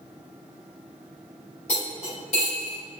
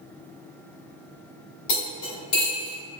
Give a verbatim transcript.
(no speech)